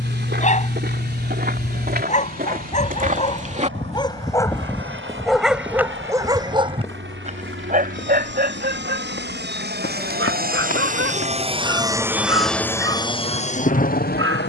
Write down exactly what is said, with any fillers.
(no speech)